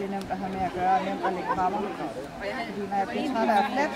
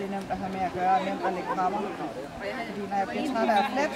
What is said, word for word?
Nem, ha meg nem elég bámon. Die naar je flat.